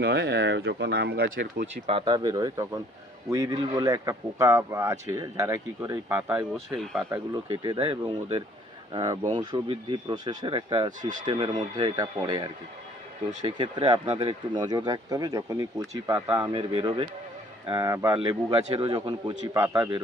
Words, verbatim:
নয়, যখন আম গাছের কচি পাতা বেরোয় তখন উইভিল বলে একটা পোকা আছে যারা কি করে এই পাতায় বসে এই পাতাগুলো কেটে দেয় এবং ওদের বংশবৃদ্ধি প্রসেসের একটা সিস্টেমের মধ্যে এটা পড়ে আর কি। তো সেক্ষেত্রে আপনাদের একটু নজর রাখতে হবে, যখনই কচি পাতা আমের বেরোবে বা লেবু গাছেরও যখন কচি পাতা বেরোবে